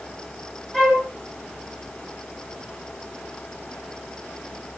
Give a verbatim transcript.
(no speech)